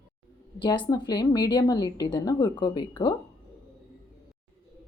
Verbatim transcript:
ಗ್ಯಾಸ್ನ flame ಮೀಡಿಯಮಲ್ಲಿ ಇಟ್ಟು ಇದನ್ನು ಹುರ್ಕೋಬೇಕು.